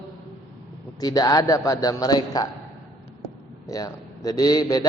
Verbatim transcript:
tidak ada pada mereka. Ya, jadi beda